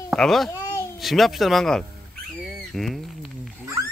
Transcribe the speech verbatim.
아빠? 심해 합시다 망갈. 음.